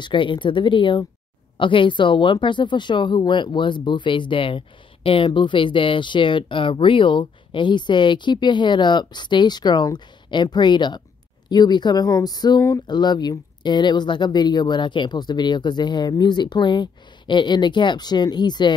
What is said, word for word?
Straight into the video. Okay, so one person for sure who went was Blueface dad. And Blueface dad shared a reel, and he said, keep your head up, stay strong, and prayed up. You'll be coming home soon. Love you. And it was like a video, but I can't post the video because they had music playing. And in the caption, he said,